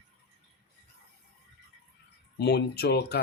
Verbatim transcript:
munculkan